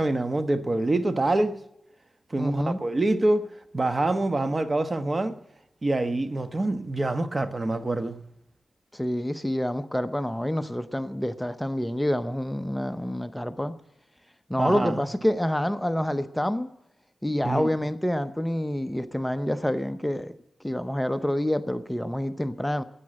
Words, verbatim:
caminamos de Pueblito, Tales, fuimos uh-huh. a Pueblito, bajamos, bajamos al Cabo San Juan y ahí nosotros llevamos carpa, no me acuerdo. Sí, sí, llevamos carpa, no, y nosotros tam- de esta vez también llegamos un- una, una carpa. No, lo que Ajá. pasa es que ajá, no- nos alistamos y ya Ujú. obviamente Anthony y este man ya sabían que, que íbamos a ir otro día, pero que íbamos a ir temprano.